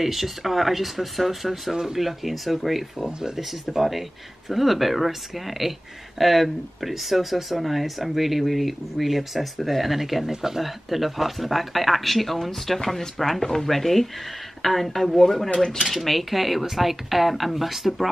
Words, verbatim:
It's just, uh, I just feel so, so, so lucky and so grateful that this is the body. It's a little bit risque, um, but it's so, so, so nice. I'm really, really, really obsessed with it. And then again, they've got the, the love hearts on the back. I actually own stuff from this brand already, and I wore it when I went to Jamaica. It was like um, a mustard bra